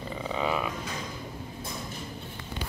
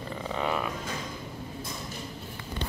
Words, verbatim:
Uh.